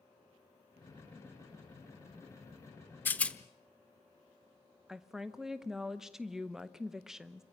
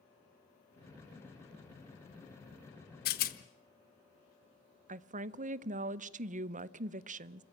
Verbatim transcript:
I frankly acknowledge to you my convictions